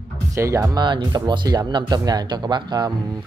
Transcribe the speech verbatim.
sẽ giảm những cặp loa sẽ giảm năm trăm ngàn cho các bác um,